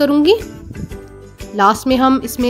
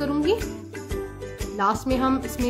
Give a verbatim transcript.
करूँगी। लास्ट में हम इसमें